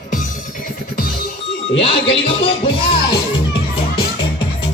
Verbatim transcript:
Yan, galingan mo, bukas!